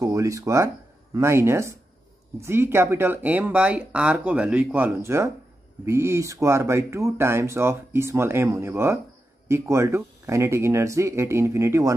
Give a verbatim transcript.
को whole square minus ji capital M by are को value equal हुन्छ भी square by two times of small M हुने भयो equal to kinetic energy at infinity one